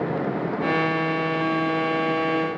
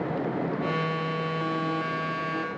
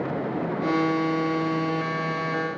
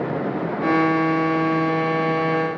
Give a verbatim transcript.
(no speech)